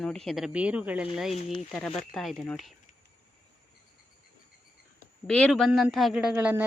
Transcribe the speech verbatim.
ನೋಡಿ ಅದರ ಬೇರುಗಳೆಲ್ಲ ಇಲ್ಲಿ ಈ ಥರ ಬರ್ತಾ ಇದೆ ನೋಡಿ. ಬೇರು ಬಂದಂತಹ ಗಿಡಗಳನ್ನೆಲ್ಲ